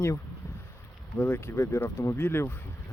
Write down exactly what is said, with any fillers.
Великий вибір автомобілів,